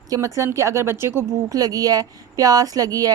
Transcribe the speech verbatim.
कि मसलन कि अगर बच्चे को भूख लगी है, प्यास लगी है,